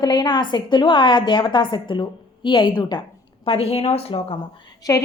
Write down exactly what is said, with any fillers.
ఆ శక్తులు ఆయా దేవతా శక్తులు ఈ ఐదుట. పదిహేనవ శ్లోకము.